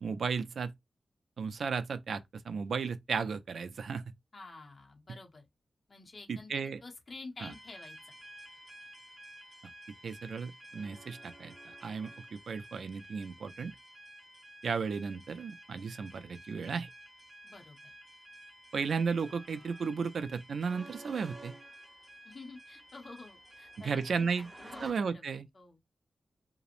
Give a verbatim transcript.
मोबाईलचा संसाराचा त्याग तसा मोबाईल त्याग करायचा. हां, बरोबर. म्हणजे तिथे एकंदरीत तो स्क्रीन हां. टाईम ठेवायचा. हां, तिथे सरळ मेसेज टाकायचा. I am occupied for anything important. या वेळेनंतर माझी संपर्काची वेळ आहे. बरोबर. पहिल्यांदा लोकं काहीतरी कुरबुर करतात. त्यांना नंतर सवय होते. हो, हो, हो. बऱ्याच घरच्यांनाही लोकांना हो, सवय होते. बरोबर. हो.